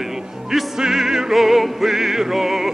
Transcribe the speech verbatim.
І сиром пироги.